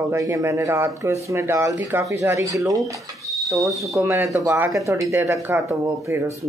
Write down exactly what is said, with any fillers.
होगा। ये मैंने रात को इसमें डाल दी काफ़ी सारी ग्लू, तो उसको मैंने दबा के थोड़ी देर रखा, तो वो फिर उसमें